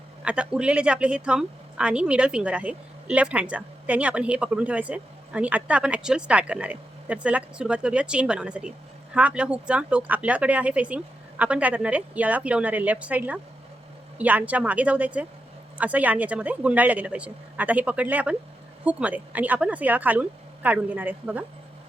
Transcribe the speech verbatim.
आता उरलेले जे आपले हे थंब आणि मिडल फिंगर आहे लेफ्ट हँडचा, त्यांनी आपण हे पकडून ठेवायचे आणि आत्ता आपण ॲक्च्युअल स्टार्ट करणार आहे. तर चला सुरुवात करूया चेन बनवण्यासाठी. हा आपल्या हुकचा टोक आपल्याकडे आहे फेसिंग. आपण काय करणार आहे, याला फिरवणार आहे लेफ्ट साईडला, यानच्या मागे जाऊ द्यायचे, असं यान याच्यामध्ये गुंडाळलं गेलं पाहिजे. आता हे पकडलं आहे आपण हुकमध्ये आणि आपण असं याला खालून काढून घेणार आहे. बघा